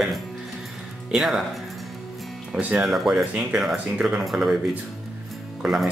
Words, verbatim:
Bueno, y nada, voy a enseñar el acuario así, que así creo que nunca lo habéis visto, con la mesa.